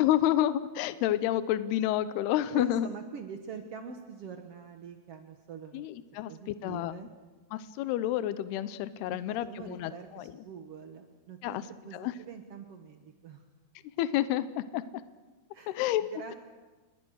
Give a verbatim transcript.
Lo vediamo col binocolo. Insomma, quindi cerchiamo 'sti giornali che hanno solo Sì, notizie caspita, positive. ma solo loro dobbiam cercare, almeno Facciamo abbiamo una ricerche su gioia. Google, notizie Caspita. positive in campo medico. Gra